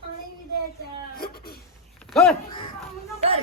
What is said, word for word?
पाणी द्यायचा